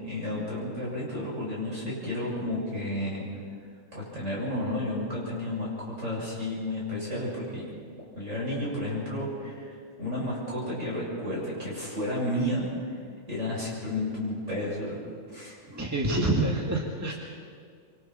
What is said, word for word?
y adoptar un perrito, ¿no? Porque no sé, quiero como que, pues tener uno, ¿no? Yo nunca he tenido mascotas así muy especiales, porque cuando yo era niño, por ejemplo, una mascota que recuerde que fuera mía era simplemente un perro. Qué vida.